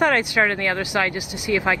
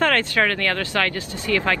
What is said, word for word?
thought I'd start on the other side just to see if I